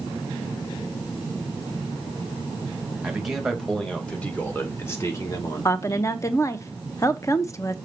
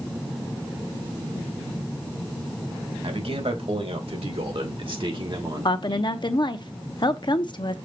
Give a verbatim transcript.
I began by pulling out fifty golden and staking them on. Often enough in life, help comes to us.